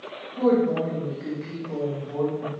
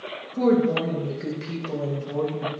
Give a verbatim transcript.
toward motivated people and avoiding